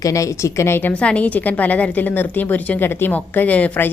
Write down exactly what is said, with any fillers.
chicken chicken items ആണെങ്കിൽ chicken പലതരത്തിൽ നിർത്തിയും പൊരിച്ചും കിടത്തിയും ഒക്കെ ഫ്രൈ